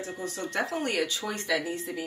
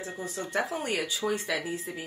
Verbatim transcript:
So definitely a choice that needs to be